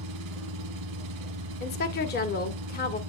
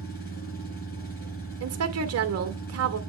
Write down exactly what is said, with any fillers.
Inspector General Cavill